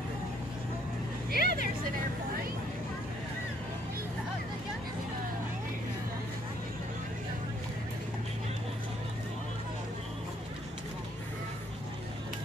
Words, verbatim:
Yeah, there's an airplane.